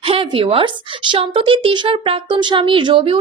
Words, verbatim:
হ্যাঁ ভিউয়ার্স, সম্প্রতি তিশার প্রাক্তন স্বামী রবিউল